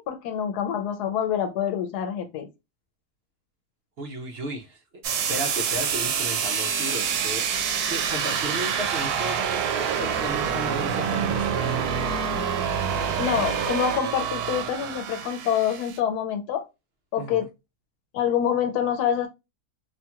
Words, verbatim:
porque nunca más vas a volver a poder usar G P S. Uy, uy, uy. Espérate, espérate, hijo de famoso. ¿Compartir música con No, ¿cómo compartir tu ubicación siempre con todos en todo momento? O que en algún momento no sabes